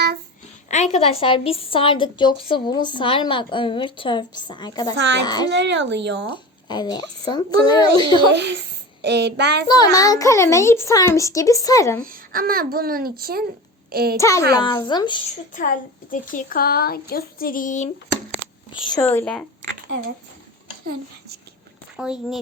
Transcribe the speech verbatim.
Arkadaşlar biz sardık, yoksa bunu sarmak ömür törpüsü arkadaşlar. Sargılar alıyor. Evet. Sıntılar alıyor. e, ben normal kaleme ip sarmış gibi sarın. Ama bunun için e, tel, tel lazım. Şu tel, bir dakika göstereyim. Şöyle. Evet. Şöyle. Ay ne